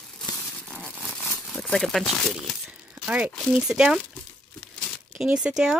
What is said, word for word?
Looks like a bunch of goodies. All right, can you sit down? Can you sit down?